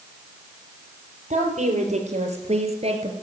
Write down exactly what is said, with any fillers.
Don't be ridiculous, please, begged the